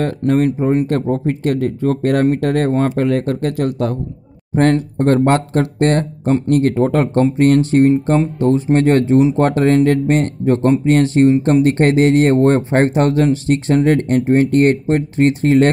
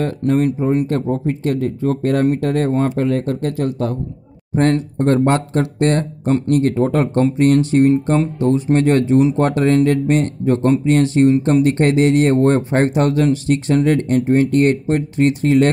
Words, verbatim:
नवीन प्रवीण के प्रॉफिट के जो पैरामीटर है वहाँ पर लेकर के चलता हूँ। फ्रेंड्स, अगर बात करते हैं कंपनी की टोटल कॉम्प्रिहेंसिव इनकम, तो उसमें जो है जून क्वार्टर एंडेड में जो कॉम्प्रिहेंसिव इनकम दिखाई दे रही है वो है five thousand six hundred and twenty eight point three three lakh